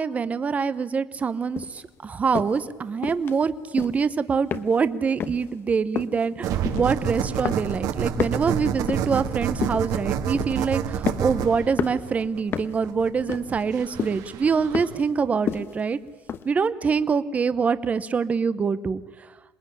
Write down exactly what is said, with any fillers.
Whenever I visit someone's house, I am more curious about what they eat daily than what restaurant they like. Like whenever we visit to our friend's house, right, we feel like, oh, what is my friend eating or what is inside his fridge? We always think about it, right? We don't think, okay, what restaurant do you go to?